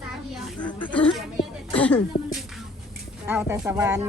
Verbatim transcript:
เอาแต่สวรรค์